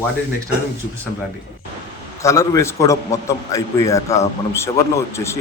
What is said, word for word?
What is next అనేది మీకు చూపిస్తాను రండి. కలర్ వేసుకోవడం మొత్తం అయిపోయాక మనం షవర్లో వచ్చేసి